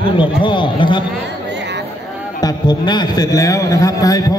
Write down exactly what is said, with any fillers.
หลวงพ่อนะครับตัดผมนาคเสร็จแล้วนะครับก็ให้พ่อ